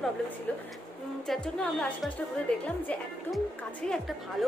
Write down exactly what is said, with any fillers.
problem ছিল, যার জন্য আমরা আশপাশটা ঘুরে দেখলাম যে একদম কাছেই একটা ভালো